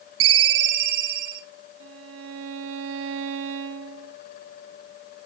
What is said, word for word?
(no speech)